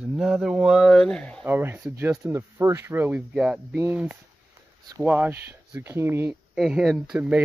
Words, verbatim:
Another one. All right, so just in the first row, we've got beans, squash, zucchini, and tomato.